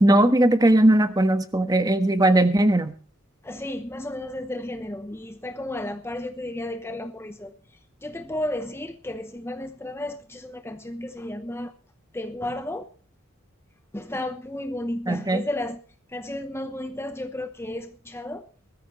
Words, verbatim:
No, fíjate que yo no la conozco, e- es igual del género. Sí, más o menos es del género y está como a la par, yo te diría, de Carla Morrison. Yo te puedo decir que de Silvana Estrada escuches una canción que se llama Te guardo. Está muy bonita. Es de Ok. las canciones más bonitas yo creo que he escuchado.